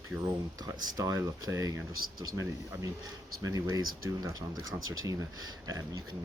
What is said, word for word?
your own style of playing, and there's there's many I mean there's many ways of doing that on the concertina. Um, you can